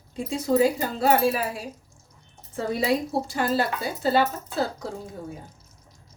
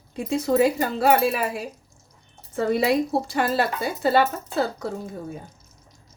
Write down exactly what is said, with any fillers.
किती सुरेख रंग आलेला आहे, चवीलाही खूप छान लागतंय. चला आपण सर्व करून घेऊया.